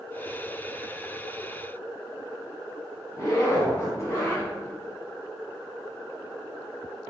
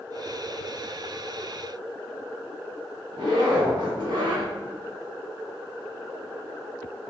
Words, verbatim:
(no speech)